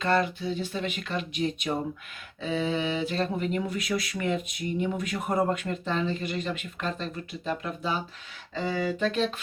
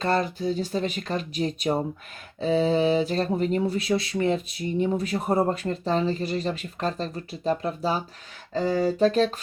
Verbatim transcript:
kart, nie stawia się kart dzieciom. E, tak jak mówię, nie mówi się o śmierci, nie mówi się o chorobach śmiertelnych, jeżeli tam się w kartach wyczyta, prawda? E, tak jak